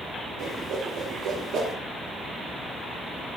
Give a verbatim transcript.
(no speech)